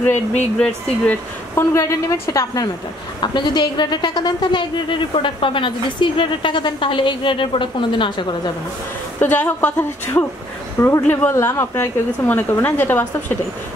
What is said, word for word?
Grade B, grade C grade, কোন গ্রেডের নেবেন সেটা আপনার ম্যাটার। আপনি যদি এই গ্রেডের টাকা দেন তাহলে এই গ্রেডেরই প্রোডাক্ট পাবেন, আর যদি সি গ্রেডের টাকা দেন তাহলে এই গ্রেডের প্রোডাক্ট কোনোদিনও আশা করা যাবে না। তো যাই হোক, কথাটা একটু রুডলি বললাম, আপনারা কেউ কিছু মনে করবেন না, যেটা বাস্তব সেটাই।